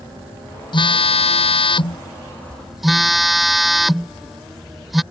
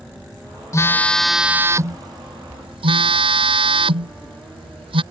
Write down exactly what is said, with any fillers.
(no speech)